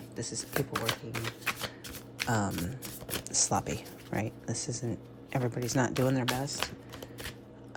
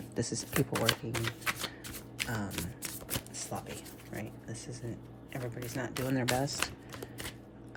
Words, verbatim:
this is people working um, sloppy, right? This isn't, everybody's not doing their best.